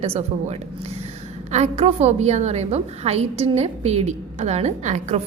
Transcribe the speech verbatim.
of a word. Acrophobia എന്ന് പറയുമ്പോൾ ഹൈറ്റിനെ പേടി, അതാണ് acrophobia.